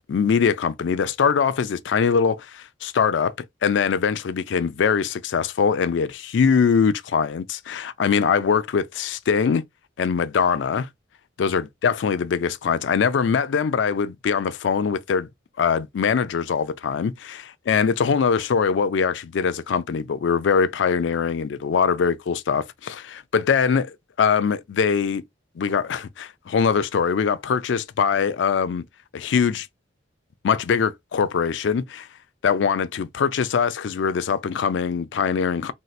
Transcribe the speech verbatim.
media company that started off as this tiny little startup and then eventually became very successful, and we had huge clients. I mean, I worked with Sting and Madonna. Those are definitely the biggest clients. I never met them, but I would be on the phone with their uh, managers all the time. And it's a whole nother story of what we actually did as a company, but we were very pioneering and did a lot of very cool stuff. But then um, they, we got a whole nother story. We got purchased by um, a huge, much bigger corporation that wanted to purchase us because we were this up and coming pioneering co